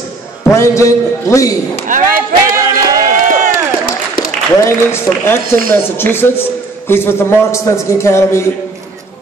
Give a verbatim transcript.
Brandon Lee. All right, Brandon! Brandon's from Acton, Massachusetts. He's with the Mark Svensson Academy